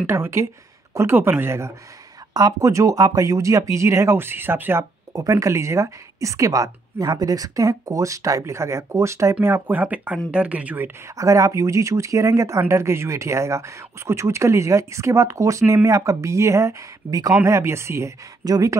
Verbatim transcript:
Enter होके खुल के ओपन हो जाएगा। आपको जो आपका यूजी या पीजी रहेगा उस हिसाब से आप ओपन कर लीजिएगा। इसके बाद यहाँ पे देख सकते हैं कोर्स टाइप लिखा गया है। कोर्स टाइप में आपको यहाँ पे अंडर ग्रेजुएट, अगर आप यूजी चूज किए रहेंगे तो अंडर ग्रेजुएट ही आएगा, उसको चूज कर लीजिएगा। इसके बाद कोर्स नेम में आपका बीए है, बीकॉम है या बीएससी है, जो भी